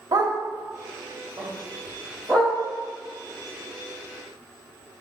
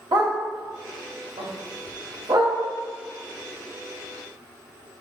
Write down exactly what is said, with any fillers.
(no speech)